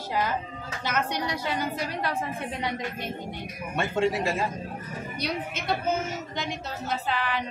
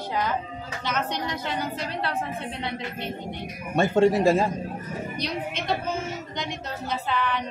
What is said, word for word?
siya. Naka-sell na siya ng seven thousand seven hundred ninety-nine po. May free din ganyan? Yung ito pong ganito, nasa ano